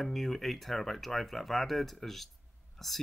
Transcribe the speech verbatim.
new eight terabyte drive that I've added. As